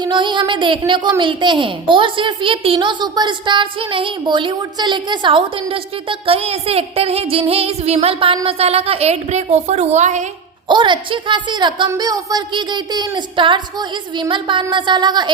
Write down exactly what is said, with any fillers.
तीनों ही हमें देखने को मिलते हैं। और सिर्फ ये तीनों सुपरस्टार्स ही नहीं, बॉलीवुड से लेकर साउथ इंडस्ट्री तक कई ऐसे एक्टर हैं जिन्हें इस विमल पान मसाला का एड ब्रेक ऑफर हुआ है और अच्छी खासी रकम भी ऑफर की गई थी इन स्टार्स को इस विमल पान मसाला का